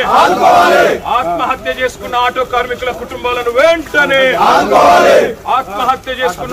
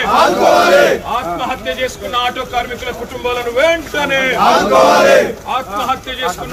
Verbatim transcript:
ఆత్మహత్య చేసుకున్న ఆటో కార్మికుల కుటుంబాలను వెంటనే ఆత్మహత్య చేసుకున్న